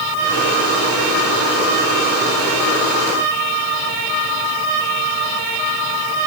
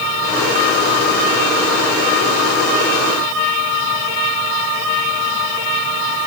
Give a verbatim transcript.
(no speech)